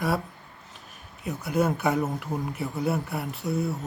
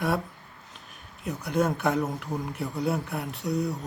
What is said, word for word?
นะครับเกี่ยวกับเรื่องการลงทุนเกี่ยวกับเรื่องการซื้อ